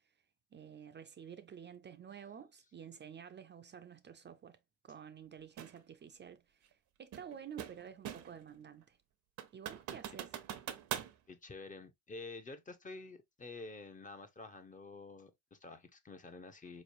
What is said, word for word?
eh, recibir clientes nuevos y enseñarles a usar nuestro software con inteligencia artificial. Está bueno, pero es un poco demandante. ¿Y vos qué haces? Qué chévere. Eh, yo ahorita estoy eh, nada más trabajando los trabajitos que me salen así